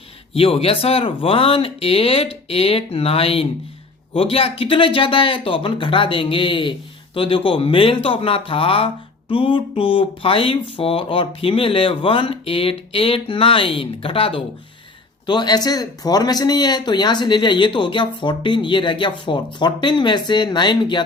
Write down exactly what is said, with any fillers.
ये हो गया sir one eight eight nine हो गया। कितने ज्यादा है तो अपन घटा देंगे। तो देखो मेल तो अपना था टू टू फाइव फोर और फीमेल है वन एट एट नाइन, घटा दो। तो ऐसे फोर में से नहीं है तो यहां से ले लिया, ये तो हो गया फोर्टीन, ये रह गया फोर, फोर्टीन में से नाइन गया